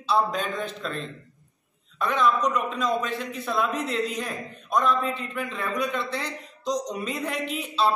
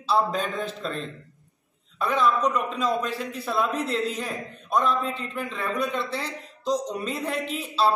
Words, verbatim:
आप bed rest करें। अगर आपको डॉक्टर ने ऑपरेशन की सलाह भी दे दी है और आप ये ट्रीटमेंट रेगुलर करते हैं तो उम्मीद है कि आप